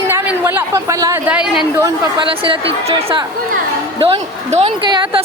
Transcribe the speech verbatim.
namin wala pa pala dahil nandoon pa pala sila teacher sa doon doon kaya ta